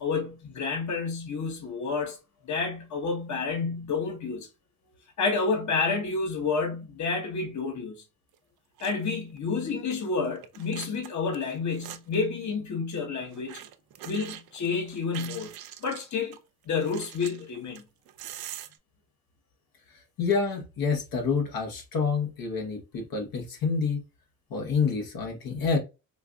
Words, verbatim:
Our grandparents use words that our parents don't use, and our parents use words that we don't use, and we use English word mixed with our language. Maybe in future language will change even more, but still the roots will remain. Yeah, yes, the roots are strong even if people mix Hindi or English or anything else.